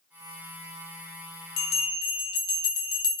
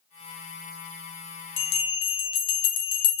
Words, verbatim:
(no speech)